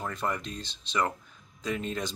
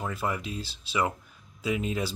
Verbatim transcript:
twenty-five Ds, so they didn't need as